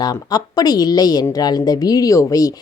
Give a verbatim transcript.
அப்படி இல்லை என்றால் இந்த வீடியோவை